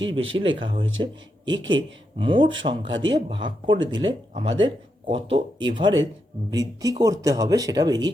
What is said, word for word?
পঁচিশ বেশি লেখা হয়েছে, একে মোট সংখ্যা দিয়ে ভাগ করে দিলে আমাদের কত এভারেজ বৃদ্ধি করতে হবে সেটা বেরিয়ে